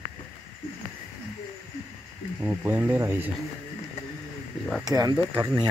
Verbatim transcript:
Como pueden ver, ahí se va quedando torneado.